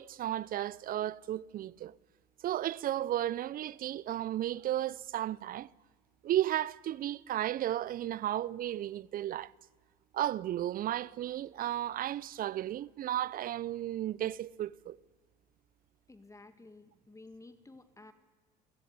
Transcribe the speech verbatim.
It's not just a truth meter. So it's a vulnerability uh, meters sometimes. We have to be kinder in how we read the lines. A glow might mean uh, I'm struggling, not I am deceitful. Exactly. We need to